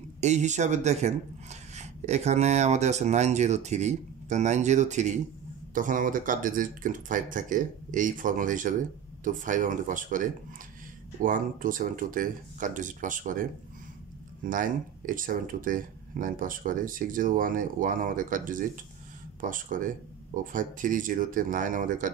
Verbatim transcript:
এই হিসাবে দেখেন এখানে আমাদের আছে নাইন জিরো থ্রি, তো নাইন জিরো থ্রি তখন আমাদের কার্ড ডিজিট কিন্তু ফাইভ থাকে এই ফর্মুলা হিসাবে, তো ফাইভ আমাদের পাস করে, ওয়ান টু সেভেন টুতে কার্ড ডিজিট পাস করে, নাইন এইট সেভেন টুতে নাইন পাস করে, সিক্স জিরো ওয়ানে ওয়ান আমাদের কার্ড ডিজিট পাস করে, ও ফাইভ থ্রি জিরোতে নাইন আমাদের কার্ড